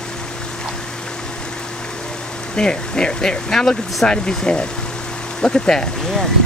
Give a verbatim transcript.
There, there, there. Now look at the side of his head. Look at that. Yeah.